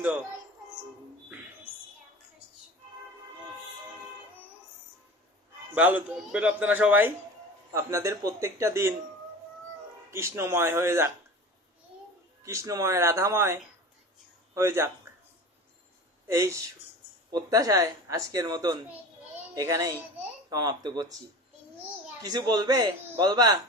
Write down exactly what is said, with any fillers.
No. ভালো থাকবেন আপনারা সবাই, আপনাদের প্রত্যেকটা দিন কৃষ্ণময় হয়ে যাক, কৃষ্ণময় রাধাময় হয়ে যাক, এই প্রত্যাশায় আজকের মতন এখানেই সমাপ্ত করছি। কিছু বলবে বলবা?